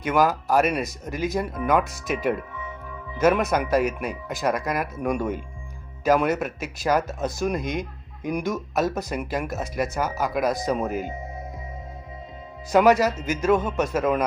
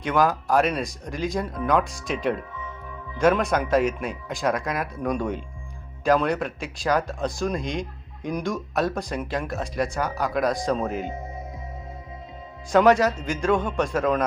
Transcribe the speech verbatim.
किंवा R N S religion not stated धर्म सांगता येत नाही अशा रकान्यात नोंद होईल. त्यामुळे प्रत्यक्षात असूनही हिंदू अल्पसंख्याक असल्याचा आकडा समोर येईल. समाजात विद्रोह पसरवणार